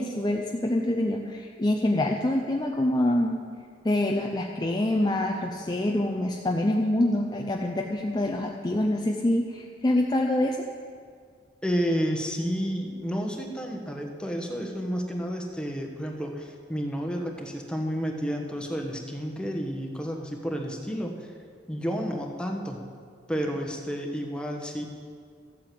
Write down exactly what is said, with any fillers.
súper súper entretenido. Y en general todo el tema como de la- las cremas, los serums, eso también es un mundo. Hay que aprender, por ejemplo, de los activos. No sé si te has visto algo de eso. Eh, sí, no soy tan adepto a eso, eso es más que nada, este, por ejemplo, mi novia es la que sí está muy metida en todo eso del skincare y cosas así por el estilo. Yo no tanto, pero este, igual sí.